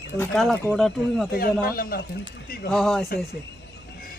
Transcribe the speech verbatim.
ওই কালা কোটা টুপি মাথায় জানা হ্যাঁ হ্যাঁ আছে আছে